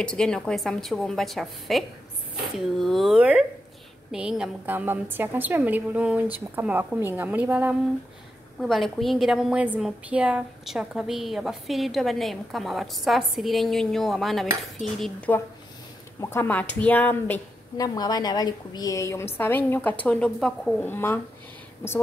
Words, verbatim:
tugenda okozesa mu kibumba kyaffe sur naye nga mugamba mutya kansibe muli bulungi mukama bakumi nga muli balamu mwebale kuyingira mu mwezi mupya kyakabi abafiiriddwa bannaye mukama batusaasirire ennyo nnyo abaana betufiiriddwa mukama atuyambe nammwe abaana bali ku byeyo musabe nnyo katonda obbakuuma